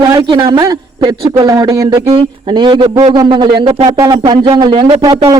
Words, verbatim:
Walkie நாம பெற்றுக்கொள்ள முடியும். இன்றைக்கு அநேக பூகம்பங்கள் எங்க பார்த்தாலும், பஞ்சங்கள் எங்க பார்த்தாலும்